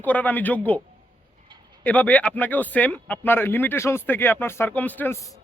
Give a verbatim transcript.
করার আমি যোগ্য, এভাবে আপনাকেও সেম আপনার লিমিটেশনস থেকে আপনার সার্কামস্টেন্স